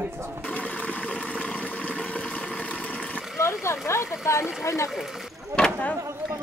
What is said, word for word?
पानी छैन